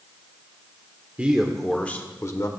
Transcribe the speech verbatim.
He, of course, was nothing.